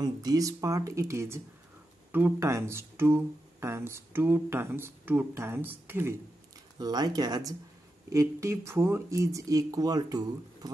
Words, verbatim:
On this part it is two times two times two times two times three. Like as eighty-four is equal to